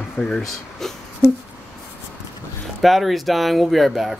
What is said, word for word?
Figures. Battery's dying. We'll be right back.